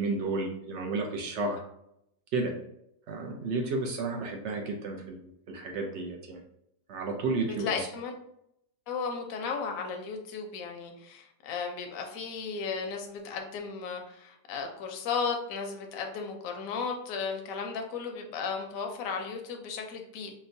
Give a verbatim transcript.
من دول يعملوا لك الشرح كده. فاليوتيوب الصراحة باحبها جدًا في ال في الحاجات ديّة يعني، على طول يوتيوب بتلاقي أصلًا. كمان هو متنوع على اليوتيوب يعني آآ بيبقى في ناس بتقدّم آآ كورسات، ناس بتقدّم مقارنات، آه، الكلام ده كله بيبقى متوفر على اليوتيوب بشكل كبير.